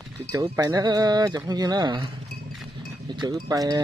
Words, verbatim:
chữ bay nó chụp không như nó chữ bay